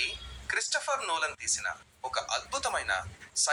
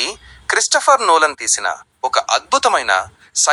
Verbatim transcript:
Christopher Nolan తీసిన ఒక అద్భుతమైన